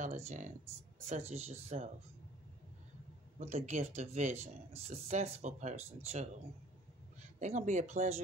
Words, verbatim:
intelligence, such as yourself, with the gift of vision. Successful person, too. They're going to be a pleasure